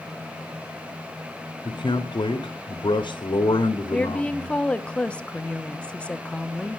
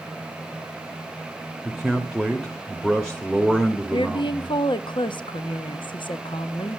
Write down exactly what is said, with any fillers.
You can't blink, breast lower end of the You're mountain. You're being followed close, Cornelius, he said calmly.